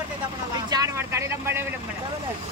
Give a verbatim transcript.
चार मार गाड़ी लंबा लेवल लंबा